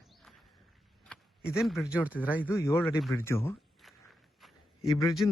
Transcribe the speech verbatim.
ಇದೇನು ಬ್ರಿಡ್ಜ್ ನೋಡ್ತಿದ್ದೀರಾ? ಇದು ಏಳು ಅಡಿ ಬ್ರಿಡ್ಜು. ಈ ಬ್ರಿಡ್ಜಿಂದ